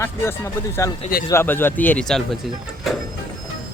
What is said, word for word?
પાંચ દિવસમાં બધું ચાલુ થઈ જાય. આ બાજુ આ તૈયારી ચાલુ પછી